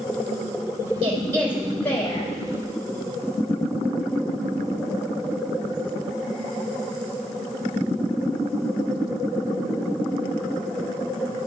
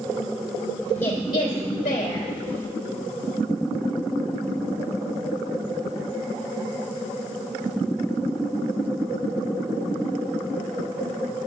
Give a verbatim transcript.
It isn't fair.